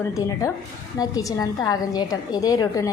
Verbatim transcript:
తినటం, నా కిచెన్ అంతా ఆగం చేయటం, ఇదే రొటీన్.